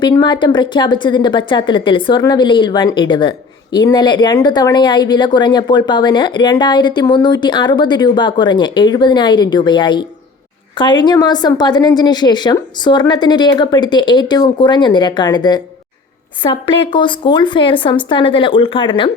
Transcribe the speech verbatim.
പിന്മാറ്റം പ്രഖ്യാപിച്ചതിന്റെ പശ്ചാത്തലത്തിൽ സ്വർണ്ണവിലയിൽ വൻ ഇടിവ്. ഇന്നലെ രണ്ടു തവണയായി വില കുറഞ്ഞപ്പോൾ പവന് രണ്ടായിരത്തി മുന്നൂറ്റി അറുപത് രൂപ കുറഞ്ഞ് എഴുപതിനായിരം രൂപയായി. കഴിഞ്ഞ മാസം പതിനഞ്ചിന് ശേഷം സ്വർണത്തിന് രേഖപ്പെടുത്തിയ ഏറ്റവും കുറഞ്ഞ നിരക്കാണിത്. സപ്ലൈകോ സ്കൂൾ ഫെയർ സംസ്ഥാനതല ഉദ്ഘാടനം